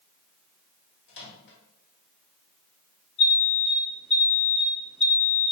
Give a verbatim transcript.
(no speech)